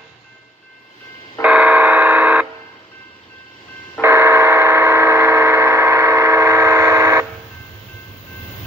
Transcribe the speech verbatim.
(no speech)